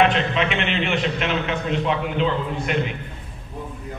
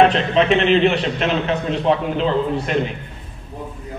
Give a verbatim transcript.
Patrick, if I came into your dealership, pretend I'm a customer just walking in the door, what would you say to me?